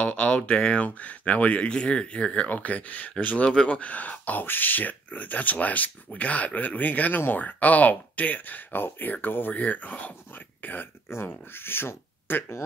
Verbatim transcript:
Oh, oh, damn. Now, what do you, here, here, here. Okay. There's a little bit more. Oh, shit. That's the last we got. We ain't got no more. Oh, damn. Oh, here, go over here. Oh, my God. Oh, so bit.